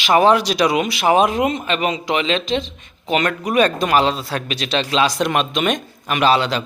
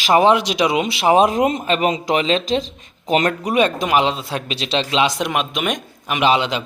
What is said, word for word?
shower যেটা room, shower room এবং টয়লেটের কমেটগুলো একদম আলাদা থাকবে, যেটা গ্লাসের মাধ্যমে আমরা আলাদা